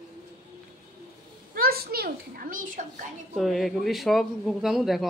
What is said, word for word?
প্রশ্নই ওঠে না, আমি সব গানে। তো এগুলি সব গুমসামু দেখো